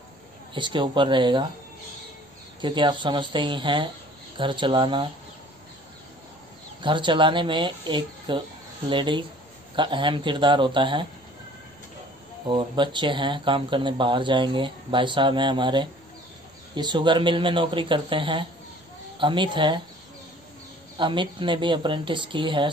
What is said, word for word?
इसके ऊपर रहेगा, क्योंकि आप समझते ही हैं घर चलाना घर चलाने में एक लेडी का अहम किरदार होता है। और बच्चे हैं, काम करने बाहर जाएंगे। भाई साहब हैं हमारे, ये शुगर मिल में नौकरी करते हैं। अमित है, अमित ने भी अप्रेंटिस की है।